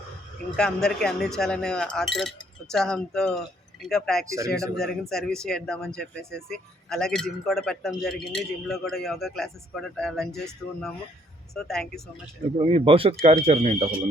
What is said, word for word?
ఇంకా అందరికీ అందించాలనే ఆత్ర ఉత్సాహంతో ఇంకా ప్రాక్టీస్ చేయడం జరిగింది, సర్వీస్ చేద్దామని చెప్పేసి. అలాగే జిమ్ కూడా పెట్టడం జరిగింది, జిమ్లో కూడా యోగా క్లాసెస్ కూడా రన్ చేస్తూ ఉన్నాము. So thank you so much. భవిష్యత్ కార్యాచరణ ఏంటి అసలు?